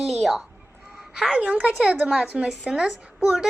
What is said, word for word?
Hay yön kaç adım atmışsınız? Burada